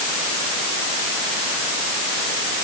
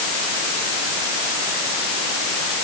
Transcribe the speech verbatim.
(no speech)